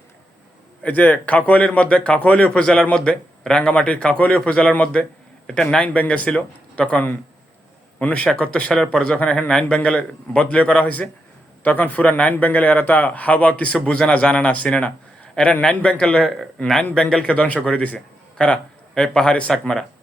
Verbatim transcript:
এই যে খাকুয়ালির মধ্যে খাকুয়ালি উপজেলার মধ্যে রাঙ্গামাটির খাকুয়ালি উপজেলার মধ্যে এটা নাইন বেঙ্গল ছিল। তখন উনিশশো একাত্তর সালের পরে যখন এখানে নাইন বেঙ্গলে বদলি করা হয়েছে তখন পুরা নাইন বেঙ্গলে এরা তা হাওয়া কিছু বুঝে না, জানে না, চিনে না। এরা নাইন বেঙ্গল নাইন বেঙ্গলকে ধ্বংস করে দিছে কারা? এই পাহাড়ি চাকমারা।